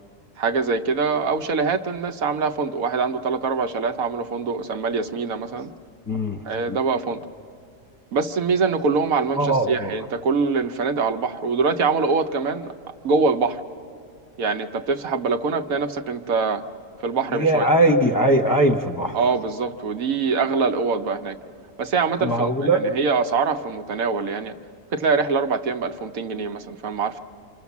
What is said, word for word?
حاجه زي كده، او شاليهات الناس عاملاها فندق، واحد عنده ثلاث اربع شاليهات عامله فندق سماه الياسمينه مثلا. امم آه، ده بقى فندق. بس الميزه ان كلهم على الممشى اه السياحي، اه انت كل الفنادق على البحر، ودلوقتي عملوا اوض كمان جوه البحر. يعني انت بتفتح البلكونه بتلاقي نفسك انت في البحر هي بشويه. عايم عايم عايم في البحر. اه بالظبط، ودي اغلى الاوض بقى هناك. بس هي عامه ما في، هو يعني ده. هي اسعارها في المتناول يعني. ممكن تلاقي رحله اربع ايام ب الف ومتين جنيه مثلا، فاهم؟ عارف.